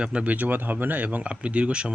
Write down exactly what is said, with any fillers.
আপনার বীর্যপাত হবে না এবং আপনি দীর্ঘ সময়